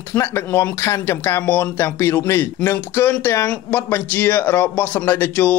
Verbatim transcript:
ថ្នាក់ដឹកនាំខណ្ឌចំការមនទាំងពីររូបនេះនឹងផ្កើនទាំងបទបញ្ជារបស់សម្ដេចតេជោ